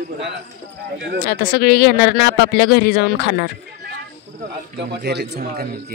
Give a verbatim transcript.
आता सगळी घेणार ना आपापल्या घरी जाऊन खाणार. घरी जाऊन खाणार.